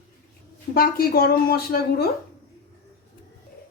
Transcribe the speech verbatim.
বাকি গরম মশলা গুঁড়ো,